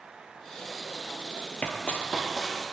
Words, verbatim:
(no speech)